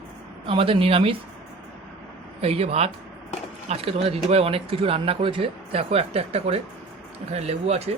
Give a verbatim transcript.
আমাদের নিরামিষ এই যে ভাত। আজকে তোমাদের দিদিভাই অনেক কিছু রান্না করেছে, দেখো একটা একটা করে। এখানে লেবু আছে,